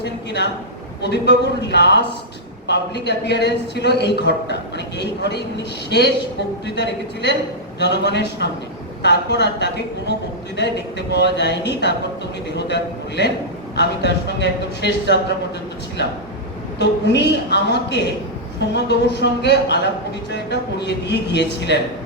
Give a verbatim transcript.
কিনা প্রদীপবাবুর last public appearance ছিল এই ঘরটা, মানে এই ঘরেই উনি শেষ বক্তৃতা রেখেছিলেন জনগণের সামনে। তারপর আর তাকে কোনো বক্তৃতায় দেখতে পাওয়া যায়নি। তারপর তো উনি দেহত্যাগ করলেন, আমি তার সঙ্গে একদম শেষ যাত্রা পর্যন্ত ছিলাম। তো উনি আমাকে সোমনাথবাবুর সঙ্গে আলাপ পরিচয়টা করিয়ে দিয়ে গিয়েছিলেন।